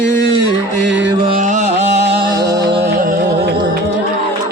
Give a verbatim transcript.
देवा